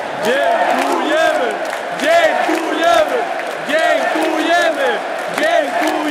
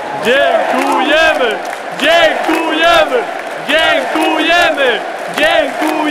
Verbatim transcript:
Dziękujemy! Dziękujemy! Dziękujemy! Dziękujemy!